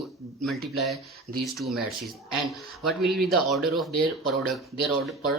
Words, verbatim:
multiply these two matrices, and what will be the order of their product. Their order